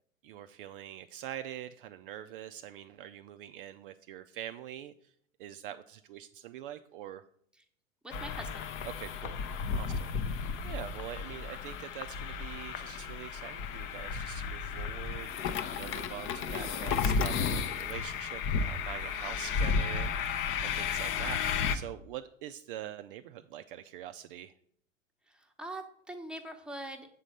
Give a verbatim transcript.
you're feeling excited, kinda nervous? I mean, are you moving in with your family? Is that what the situation's gonna be like? Or With my husband. Okay, cool. Awesome. Yeah, well, I mean, I think that that's gonna be just just really exciting for you guys just to move forward, you know, move on to that next level in your relationship, uh, buying a house together and things like that. So what is the neighborhood like, out of curiosity? Uh, the neighborhood